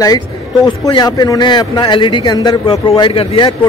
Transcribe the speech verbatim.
Lights, तो उसको यहाँ पे इन्होंने अपना एलईडी के अंदर प्रोवाइड कर दिया है।